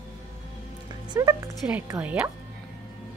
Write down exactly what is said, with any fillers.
숨바꼭질 할 거예요?